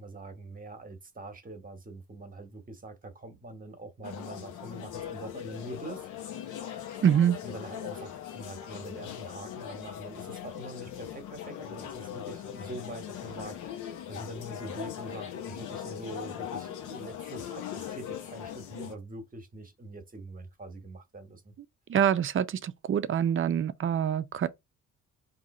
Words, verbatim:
mal sagen, mehr als darstellbar sind, wo man halt wirklich sagt, da kommt man dann auch mal, wenn man sagt: „Komm, wir machen jetzt 'n Wochenende nur das.“ Mhm. Und dann halt auch so innerhalb den ersten Tag dann machen. Das ist auch immer nicht perfekt, perfekt, aber das ist wirklich so weit, dass man sagt, das sind dann nur so Wesen hat und wirklich nur so wirklich letztes Ästhetik-Feinschliff, die aber wirklich nicht im jetzigen Moment quasi gemacht werden müssen. Ja, das hört sich doch gut an. Dann, äh, kö